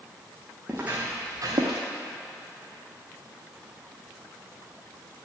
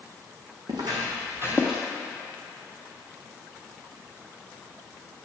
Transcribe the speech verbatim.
(no speech)